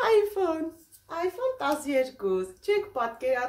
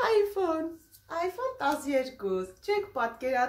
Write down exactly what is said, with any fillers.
iPhone. iPhone tá certo. Check pode criar